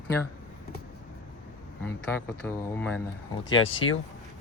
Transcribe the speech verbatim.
Ось так от у мене. От я сів,